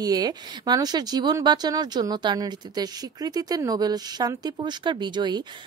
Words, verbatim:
দিয়ে মানুষের জীবন বাঁচানোর জন্য তার নেতৃত্বের স্বীকৃতিতে নোবেল শান্তি পুরস্কার বিজয়ী